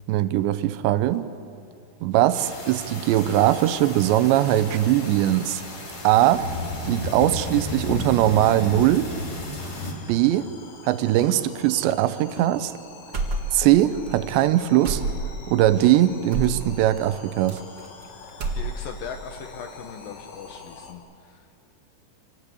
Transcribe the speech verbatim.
'Ne Geografiefrage. Was ist die geografische Besonderheit Libyens? A: Liegt ausschließlich unter Normal Null. B: Hat die längste Küste Afrikas. C: Hat keinen Fluss. Oder D: Den höchsten Berg Afrikas. Okay, höchster Berg Afrika können wir, glaube ich, ausschließen.